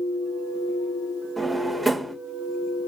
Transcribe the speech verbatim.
(no speech)